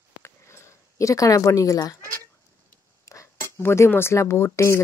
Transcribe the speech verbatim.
इटा खाना बनी गला बोधे मसला बहुत टे